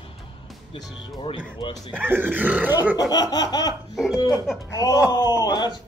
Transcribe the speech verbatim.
This is already the worst thing. Oh, that's